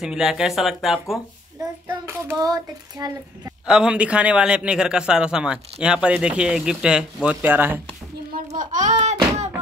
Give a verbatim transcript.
मिला है। कैसा लगता है आपको? दोस्तों हमको बहुत अच्छा लगता है। अब हम दिखाने वाले हैं अपने घर का सारा सामान। यहाँ पर ये देखिए गिफ्ट है, बहुत प्यारा है।